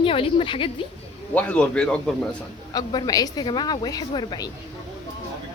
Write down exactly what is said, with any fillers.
يا وليد من الحاجات دي واحد وأربعين اكبر مقاس عندي. اكبر مقاس يا جماعه واحد وأربعين.